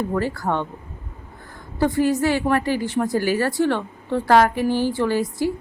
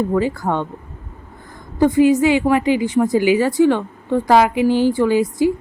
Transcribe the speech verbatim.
ভরে খাওয়াবো। তো ফ্রিজে এরকম একটা ইলিশ মাছের লেজা ছিল, তো তাকে নিয়েই চলে এসেছি